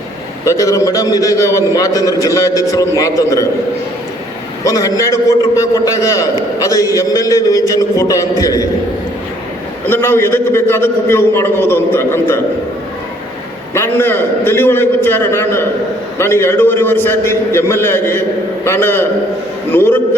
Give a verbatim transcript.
ಯಾಕಂದ್ರೆ ಮೇಡಮ್ ಇದಾಗ ಒಂದು ಮಾತಂದ್ರೆ ಜಿಲ್ಲಾಧ್ಯಕ್ಷರು ಒಂದು ಮಾತಂದ್ರೆ ಒಂದು ಹನ್ನೆರಡು ಕೋಟಿ ರೂಪಾಯಿ ಕೊಟ್ಟಾಗ ಅದು ಎಮ್ ಎಲ್ ಎ ವೇತನ ಕೋಟ ಅಂತೇಳಿ ಅಂದ್ರೆ ನಾವು ಎದಕ್ಕೆ ಬೇಕಾದಕ್ಕೆ ಉಪಯೋಗ ಮಾಡಬಹುದು ಅಂತ ಅಂತ ನನ್ನ ತಲೆ ಒಳಗೆ ವಿಚಾರ. ನಾನು ನನಗೆ ಎರಡೂವರೆ ವರ್ಷ ಆಗಿ ಎಮ್ ಎಲ್ ಎ ಆಗಿ ನಾನು ನೂರಕ್ಕೆ